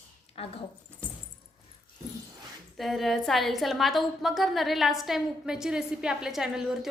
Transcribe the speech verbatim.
आगाव. तर चालेल, चला मग आता उपमा करणार आहे. लास्ट टाइम उपम्याची रेसिपी आपल्या चॅनलवरती